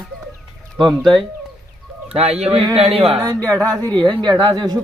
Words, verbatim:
ભમતાઈ બેઠા છે રે બેઠા છે શું